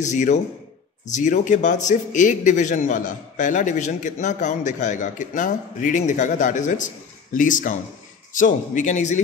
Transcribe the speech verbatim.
Zero, zero के बाद सिर्फ एक डिवीजन वाला पहला डिवीजन कितना काउंट दिखाएगा, कितना रीडिंग दिखाएगा, that is it's least count. So we can easily